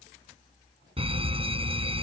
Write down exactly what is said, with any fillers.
(no speech)